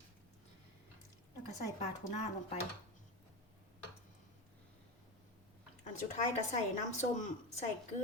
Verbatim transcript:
แล้วก็ใส่ปลาทูน่าลงไปอันสุดท้ายก็ใส่น้ำส้มใส่เกลือ